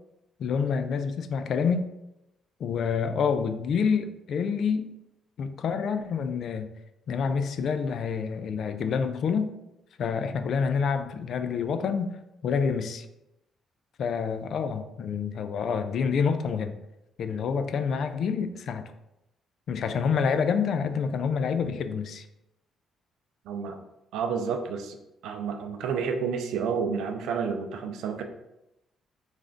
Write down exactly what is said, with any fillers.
اللي هم الناس بتسمع كلامي واه والجيل اللي مقرر ان جماعة ميسي ده اللي هي... اللي هيجيب لنا البطولة، فاحنا كلنا هنلعب لاجل الوطن ولاجل ميسي. فا اه هو اه دي دي نقطة مهمة، ان هو كان معاه الجيل ساعده، مش عشان هم لعيبة جامدة على قد ما كانوا هم لعيبة بيحبوا ميسي. هم اه بالظبط، بس هم هم كانوا بيحبوا ميسي اه وبيلعبوا فعلا للمنتخب، بس هم